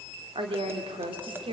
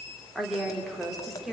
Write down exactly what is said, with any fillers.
Are there any pros to security?